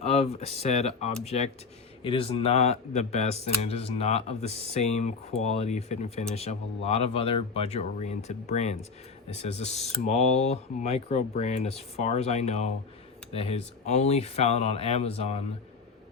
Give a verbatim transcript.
of said object, it is not the best, and it is not of the same quality, fit, and finish of a lot of other budget-oriented brands. This is a small micro brand, as far as I know, that is only found on Amazon